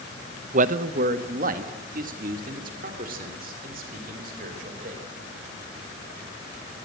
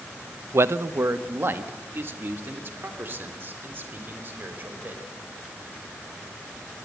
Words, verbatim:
whether the word light is used in its proper sense in speaking of spiritual faith.